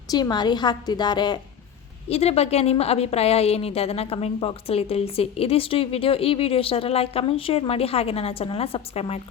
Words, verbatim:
ಚೀಮಾರಿ ಹಾಕ್ತಿದ್ದಾರೆ. ಇದ್ರ ಬಗ್ಗೆ ನಿಮ್ಮ ಅಭಿಪ್ರಾಯ ಏನಿದೆ ಅದನ್ನು ಕಮೆಂಟ್ ಬಾಕ್ಸಲ್ಲಿ ತಿಳಿಸಿ. ಇದಿಷ್ಟು ಈ ವಿಡಿಯೋ ಈ ವಿಡಿಯೋ ಇಷ್ಟ ಆದರೆ ಲೈಕ್ ಕಮೆಂಟ್ ಶೇರ್ ಮಾಡಿ ಹಾಗೆ ನನ್ನ ಚಾನಲ್ನ ಸಬ್ಸ್ಕ್ರೈಬ್ ಮಾಡಿ.